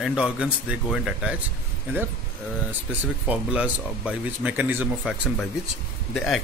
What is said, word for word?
end organs, they go and attach, and there are uh, specific formulas of by which mechanism of action by which they act.